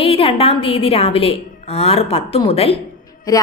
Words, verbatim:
May രണ്ടാം തീയതി രാവിലെ ആറ് പത്ത് മുതൽ